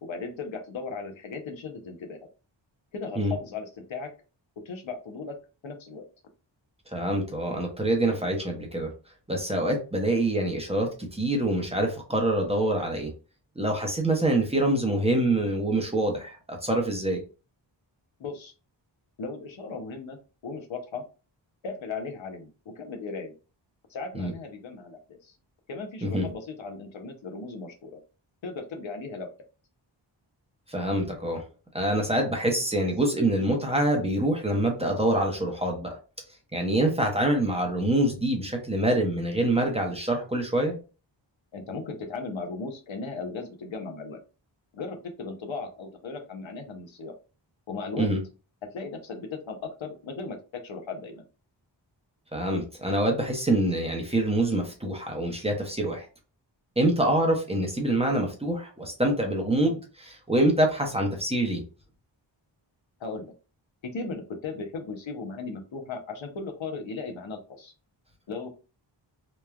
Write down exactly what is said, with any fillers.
وبعدين ترجع تدور على الحاجات اللي شدت انتباهك. كده هتحافظ على استمتاعك وتشبع فضولك في نفس الوقت. فهمت اه انا الطريقه دي نفعتني قبل كده، بس اوقات بلاقي يعني اشارات كتير ومش عارف اقرر ادور على ايه. لو حسيت مثلا ان في رمز مهم ومش واضح اتصرف ازاي؟ بص، لو الإشارة مهمة ومش واضحة اقفل عليها علم وكمل قراية، ساعات مم. معناها بيبان مع الأحداث. كمان في شروحات مهم. بسيطة على الإنترنت للرموز المشهورة تقدر ترجع ليها لو احتجت. فهمتك اه انا ساعات بحس يعني جزء من المتعه بيروح لما ابدا ادور على شروحات بقى. يعني ينفع اتعامل مع الرموز دي بشكل مرن من غير ما ارجع للشرح كل شويه؟ أنت ممكن تتعامل مع الرموز كأنها ألغاز بتتجمع مع الوقت. جرب تكتب انطباعك أو تخيلك عن معناها من السياق، ومع الوقت مهم. هتلاقي نفسك بتفهم أكتر من غير ما تحتاج شروحات دايما. فهمت. انا اوقات بحس ان يعني في رموز مفتوحه ومش ليها تفسير واحد. امتى اعرف ان اسيب المعنى مفتوح واستمتع بالغموض، وامتى ابحث عن تفسير ليه؟ هقول لك، كتير من الكتاب بيحبوا يسيبوا معاني مفتوحة عشان كل قارئ يلاقي معناه الخاص. لو